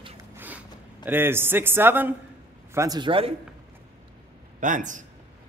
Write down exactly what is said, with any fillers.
It is six seven. Fence is ready. Fence.